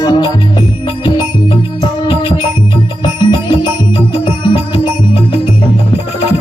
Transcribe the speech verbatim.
(no speech)